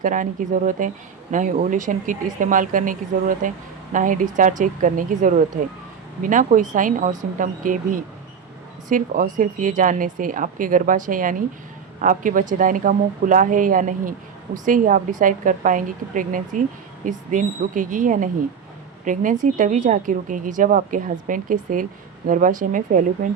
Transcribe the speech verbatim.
कराने की ज़रूरत है, ना ही ओव्यूलेशन किट इस्तेमाल करने की ज़रूरत है, ना ही डिस्चार्ज चेक करने की ज़रूरत है। बिना कोई साइन और सिम्टम के भी सिर्फ और सिर्फ ये जानने से आपके गर्भाशय यानी आपके बच्चेदानी का मुंह खुला है या नहीं, उससे ही आप डिसाइड कर पाएंगे कि प्रेगनेंसी इस दिन रुकेगी या नहीं। प्रेगनेंसी तभी जाके रुकेगी जब आपके हस्बैंड के सेल गर्भाशय में फैलोपियन